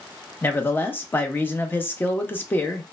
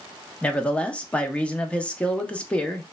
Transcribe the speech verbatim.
Nevertheless, by reason of his skill with the spear,